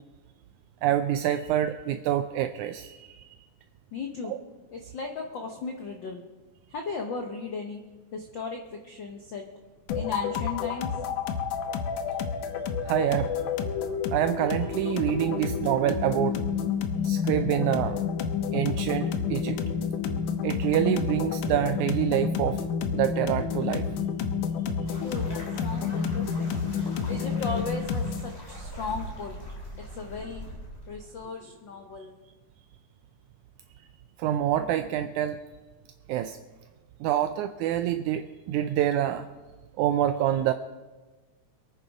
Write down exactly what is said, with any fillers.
have deciphered without a trace. Me too. It's like a cosmic riddle. Have you ever read any historic fiction set in ancient times? Hi, I am, I am currently reading this novel about scribe in uh, ancient Egypt. It really brings the daily life of the era to life. That sounds interesting. Egypt always has such strong pull. It's a well researched novel. From what I can tell, yes, the author clearly did, did their uh, homework on the